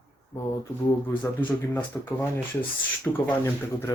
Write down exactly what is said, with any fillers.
bo tu byłoby za dużo gimnastykowania się z sztukowaniem tego drewna.